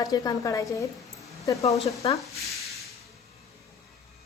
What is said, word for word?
चे कान काढायचे आहेत. तर पाहू शकता